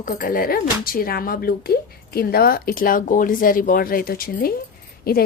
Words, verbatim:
ఒక కలర్ మంచి రామా బ్లూకి కింద ఇట్లా గోల్డ్ జరీ బార్డర్ అయితే వచ్చింది. ఇది